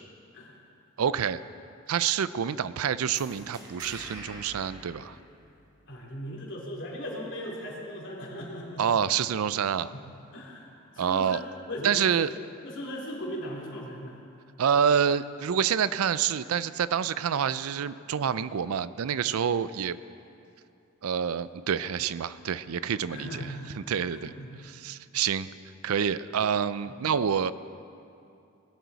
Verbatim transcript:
OK， 他是国民党派，就说明他不是孙中山，对吧？啊，你名字都说出来，你为什么没有猜孙中山呢？哦，是孙中山啊。哦，但是孙中山是国民党的创始人吗？呃，如果现在看是，但是在当时看的话，其实是中华民国嘛，但那个时候也，呃，对，还行吧，对，也可以这么理解，对对对，行，可以，嗯，那我。